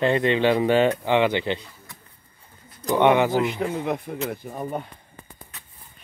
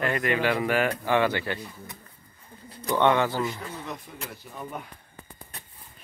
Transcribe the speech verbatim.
Şəhid evlərində ağac əkək. Bu ağacın... İşdə müvəffəq eləsin. Allah